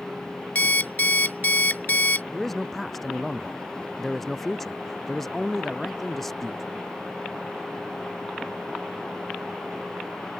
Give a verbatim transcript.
There is no past any longer. There is no future. There is only the rankling dispute.